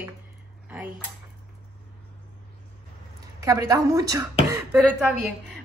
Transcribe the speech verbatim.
Ay. Que he apretado mucho, pero está bien.